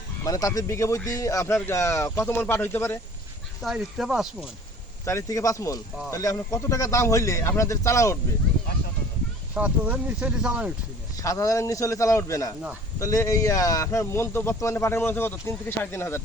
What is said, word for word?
মানে তাতে বিঘে বইতে আপনার কত মন পাট হইতে পারে? চার থেকে পাঁচ মন। চার থেকে পাঁচ মন। তাহলে আপনার কত টাকা দাম হইলে আপনাদের চালান উঠবে? সাত হাজার নিচে চালান উঠবে না। সাত হাজারের নিচে হলে চালান উঠবে না। তাহলে এই আপনার মন তো বর্তমানে পাটের মন হচ্ছে কত? তিন থেকে সাড়ে তিন হাজার।